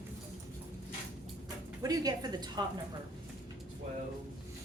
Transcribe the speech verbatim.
What do you get for the top number? twelve.